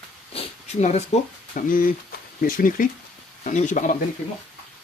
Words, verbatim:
Chúng ta rất cố, nặng như nghệ suy ni khí, nặng như chị bạn các bạn tên ni khí mà.